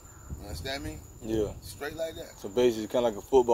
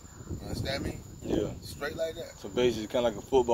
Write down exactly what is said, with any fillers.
Understand me? Yeah. Straight like that. So basically, kind of like a football.